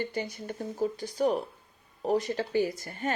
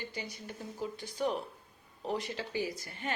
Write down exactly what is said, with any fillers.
টেনশনটা তুমি করতেছো, ও সেটা পেয়েছে। হ্যাঁ